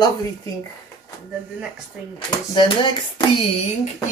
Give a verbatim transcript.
lovely thing. And then the next thing is... The next thing